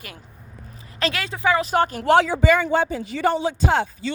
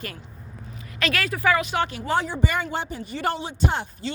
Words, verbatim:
Engage the federal stalking. While you're bearing weapons, you don't look tough. You